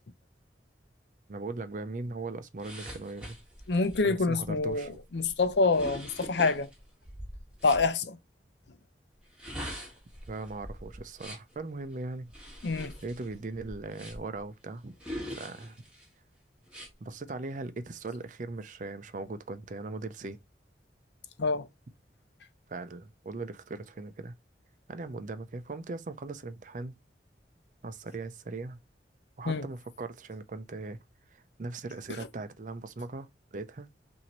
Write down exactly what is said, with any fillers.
انا بقول لك بقى مين هو الاسمراني الحلواني ده. ممكن انا لسه يكون ما اسمه حضرتوش. مصطفى. مصطفى حاجة، بتاع إحصاء. لا ما اعرفوش الصراحه، فالمهم يعني مم. لقيته بيديني الورقه وبتاع. بصيت عليها لقيت السؤال الاخير مش مش موجود، كنت انا موديل سي. اه. فبقول له الاختيارات فين كده، قال لي يا عم قدامك ايه. فقمت اصلا مخلص الامتحان على السريع السريع، وحتى مم. ما فكرتش ان كنت نفس الاسئله بتاعت اللي انا بصمجها لقيتها.